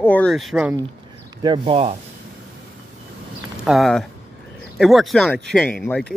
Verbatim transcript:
orders from their boss. Uh, it works on a chain. Like,